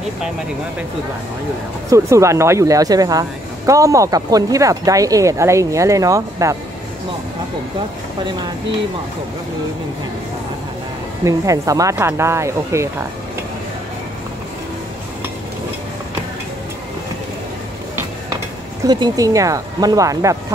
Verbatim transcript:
นี่ไปมาถึงว่าเป็นสูตรหวานน้อยอยู่แล้วสูตรสูตรหวานน้อยอยู่แล้วใช่ไหมคะก็เหมาะกับคนที่แบบไดเอทอะไรอย่างเงี้ยเลยเนาะแบบเหมาะครับผมก็ปริมาณที่เหมาะสมก็คือหนึ่งแผ่นสามารถทานได้หนึ่งแผ่นสามารถทานได้โอเคค่ะคือจริงๆเนี่ยมันหวานแบบ